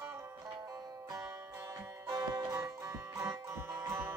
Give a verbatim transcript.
(no speech)